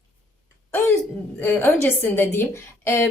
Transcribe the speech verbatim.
Ön, öncesinde diyeyim